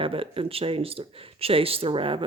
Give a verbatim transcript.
rabbit and chase the, chase the rabbit.